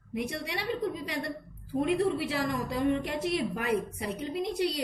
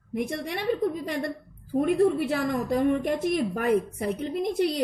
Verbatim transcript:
नहीं चलते ना बिल्कुल भी पैदल, थोड़ी दूर भी जाना होता है उन्होंने क्या चाहिए, बाइक, साइकिल भी नहीं चाहिए।